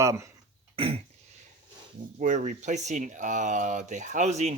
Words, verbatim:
Um, we're replacing uh, the housing